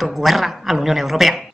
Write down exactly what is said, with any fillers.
pro guerra all'Unione Europea.